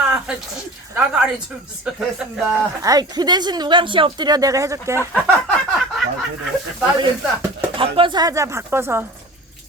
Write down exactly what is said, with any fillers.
아, 나도 안 해주면서. 됐습니다. 아이, 그 대신 누강 씨 엎드려 내가 해줄게. 아, 그래. 나 됐다. 바꿔서 하자, 바꿔서.